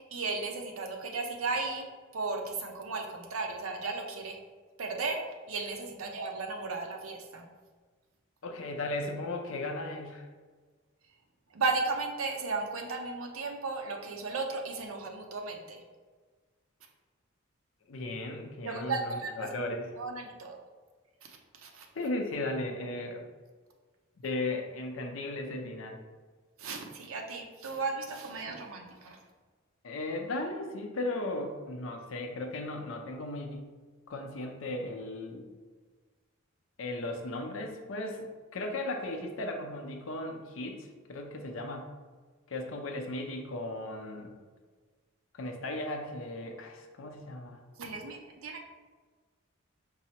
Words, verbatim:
y él necesitando que ella siga ahí porque están como al contrario, o sea, ella lo quiere perder y él necesita llevarla enamorada a la fiesta. Ok, dale, supongo que gana él. Básicamente se dan cuenta al mismo tiempo lo que hizo el otro y se enojan mutuamente. Bien, bien, no, valores. Y todo. Sí, sí, sí, dale. Eh, de entendible es el final. Sí, a ti, ¿tú has visto comedias románticas? Eh, dale, sí, pero no sé, creo que no, no tengo muy consciente el, el, los nombres. Pues creo que la que dijiste la confundí con Hits, creo que se llama, que es con Will Smith y con, con esta vieja que, ¿cómo se llama? Will Smith tiene...